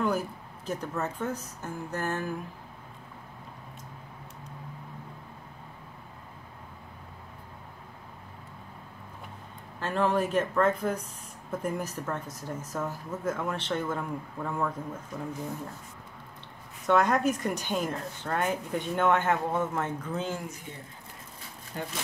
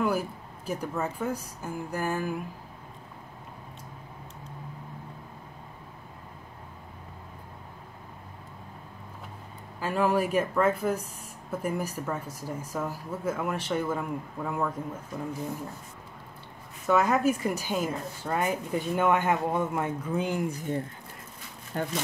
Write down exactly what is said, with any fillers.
normally get the breakfast, and then I normally get breakfast, but they missed the breakfast today. So look, I want to show you what I'm what I'm working with, what I'm doing here. So I have these containers, right? Because you know I have all of my greens here. I have my